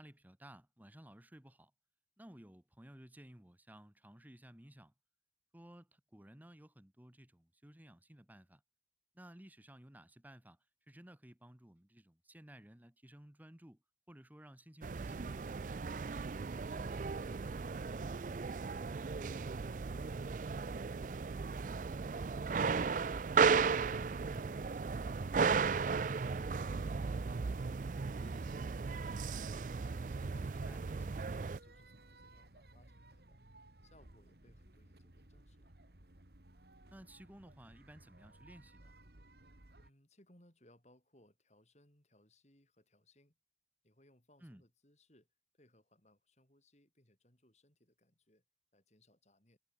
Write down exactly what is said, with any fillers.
压力比较大，晚上老是睡不好。那我有朋友就建议我想尝试一下冥想，说他古人呢有很多这种修身养性的办法。那历史上有哪些办法是真的可以帮助我们这种现代人来提升专注，或者说让心情稳定的呢？就是将这些方法发展出来，效果也被很多研究给证实了。那气功的话，一般怎么样去练习呢？嗯，气功呢主要包括调身、调息和调心。你会用放松嗯，的姿势，配合缓慢深呼吸，并且专注身体的感觉，来减少杂念。